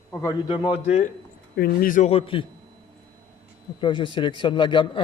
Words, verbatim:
On va lui demander une mise au repli. Donc là, je sélectionne la gamme un.